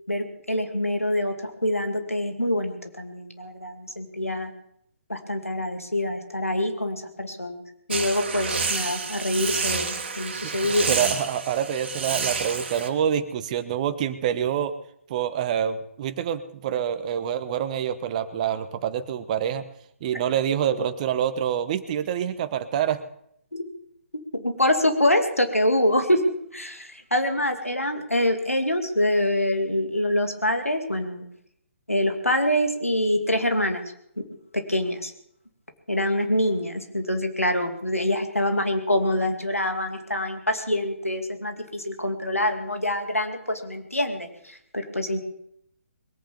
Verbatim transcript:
ver el esmero de otros cuidándote es muy bonito también, la verdad. Me sentía bastante agradecida de estar ahí con esas personas. Y luego, pues, nada, a reírse. Pero ahora te voy a hacer la, la pregunta. No hubo discusión, no hubo quien peleó. Por, uh, ¿viste con, por, uh, fueron ellos, pues, la, la, los papás de tu pareja, y no le dijo de pronto uno al otro, viste, yo te dije que apartara? Por supuesto que hubo. Además, eran eh, ellos, eh, los padres, bueno, eh, los padres y tres hermanas pequeñas. Eran unas niñas, entonces claro, ellas estaban más incómodas, lloraban, estaban impacientes, es más difícil controlar. Uno ya grande pues uno entiende, pero pues